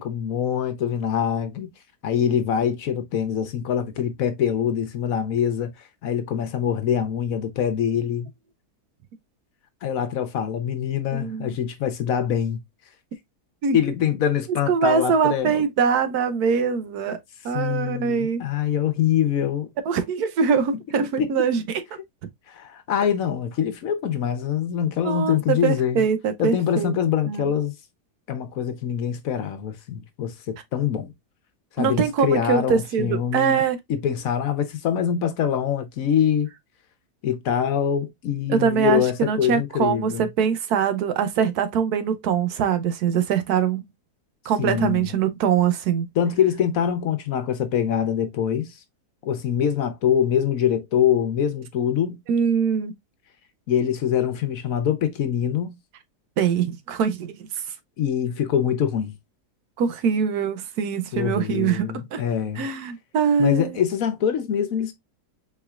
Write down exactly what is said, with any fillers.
muito vinagre. Aí ele vai e tira o tênis assim, coloca aquele pé peludo em cima da mesa. Aí ele começa a morder a unha do pé dele. Aí o Latrell fala: Menina, a gente vai se dar bem. Ele tentando Eles espantar o começam a Latrell. peidar na mesa. Sim. Ai, Ai, é horrível. é horrível. É muito nojento. Ai, não, aquele filme é bom demais. As branquelas não tem o que Nossa, é dizer. perfeito, é Eu tenho a impressão que as perfeito. branquelas é uma coisa que ninguém esperava, assim, que fosse ser tão bom. Sabe, Não tem eles como aquilo criaram ter um sido. filme É, e pensaram, ah, vai ser só mais um pastelão aqui e tal, eu e também virou acho que essa não coisa tinha como ser incrível. pensado acertar tão bem no tom, sabe? Assim, eles acertaram completamente Sim. no tom, assim. Tanto que eles tentaram continuar com essa pegada depois, assim, mesmo ator, mesmo diretor, mesmo tudo, Hum, e aí eles fizeram um filme chamado O Pequenino sei, conheço. e ficou muito ruim. Horrível, sim, esse Ficou filme é horrível. horrível. É. Mas Ai, é- esses atores mesmo, eles